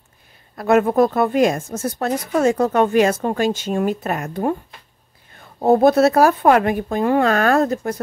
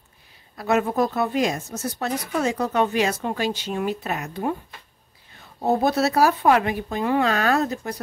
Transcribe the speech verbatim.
Agora eu vou colocar o viés. Vocês podem escolher colocar o viés com o cantinho mitrado, ou botar daquela forma, que põe um lado, depois